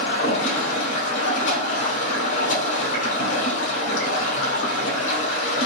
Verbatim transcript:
(no speech)